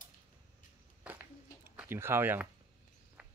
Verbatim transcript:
กินข้าวยัง